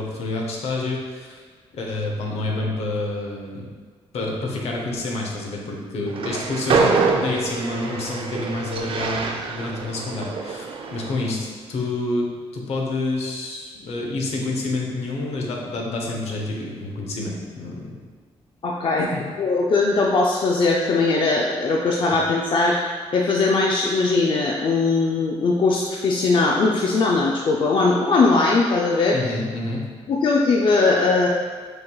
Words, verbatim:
oportunidade de estágio, uh, pá, não é bem para, para, para ficar a conhecer mais, estás a ver? Porque este curso eu dei assim uma noção um bocadinho mais alargada durante o meu secundário. Mas com isto, tu, tu podes uh, ir sem conhecimento nenhum, mas dá, dá, dá sempre jeito um conhecimento. Ok, o que eu então posso fazer, que também era, era o que eu estava a pensar, é fazer mais, imagina, um, um curso profissional, um profissional não, desculpa, um, um online, estás a ver? Uhum. O que eu tive a,